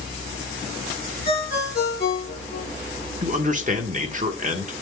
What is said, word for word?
To understand nature and